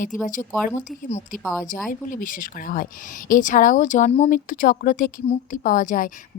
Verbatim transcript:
নেতিবাচক কর্ম থেকে মুক্তি পাওয়া যায় বলে বিশ্বাস করা হয়। এছাড়াও জন্ম মৃত্যু চক্র থেকে মুক্তি পাওয়া যায়